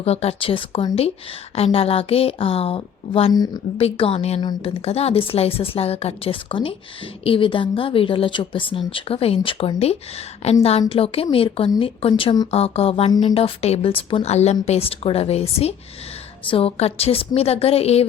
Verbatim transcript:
Cut చేసుకోండి. And అలాగే one big onion ఉంటుంది కదా, అది స్లైసెస్ లాగా కట్ చేసుకొని ఈ విధంగా వీడియోలో చూపిస్తున్నట్టుగా వేయించుకోండి. అండ్ దాంట్లోకి మీరు కొన్ని కొంచెం ఒక one and half table spoon అల్లం పేస్ట్ కూడా వేసి, సో కట్ చేసి మీ దగ్గర ఏ